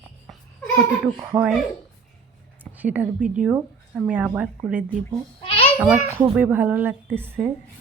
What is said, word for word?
কতটুক হয় সেটার ভিডিও আমি আবার করে দিব। আমার খুবই ভালো লাগতেছে।